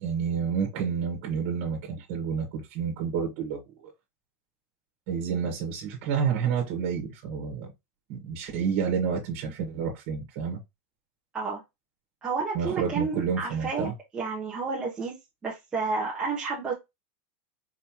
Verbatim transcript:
يعني ممكن ممكن يقولوا لنا مكان حلو ناكل فيه، ممكن برضه لو عايزين مثلًا، بس الفكرة إن إحنا رايحين وقت قليل، فهو مش هييجي علينا وقت مش عارفين نروح فين، فاهمة؟ آه. هو أنا إحنا في خرجنا مكان كل يوم في عارفاه منطقة. يعني هو لذيذ، بس أنا مش حابة